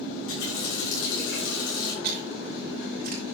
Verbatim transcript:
(no speech)